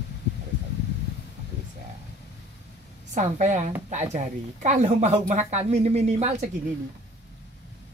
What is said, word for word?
Sampean tak ajari kalau mau makan minim minimal segini nih.